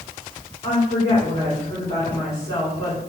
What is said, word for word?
I forget what I heard about it myself, but